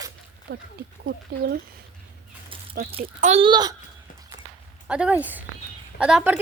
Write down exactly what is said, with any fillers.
പട്ടിക്കുട്ടികളും പട്ടി അല്ലാ അത് ഗൈസ് അത് അപ്പുറത്ത്